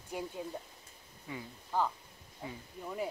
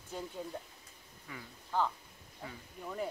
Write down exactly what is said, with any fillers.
尖尖的，嗯，啊，嗯，有呢，